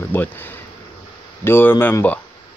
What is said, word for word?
But do remember,